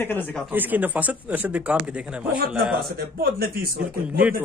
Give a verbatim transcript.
इसकी नफासत वैसे काम की देखना है, माशाल्लाह बहुत नफासत है, बहुत नफीस, बिल्कुल नीट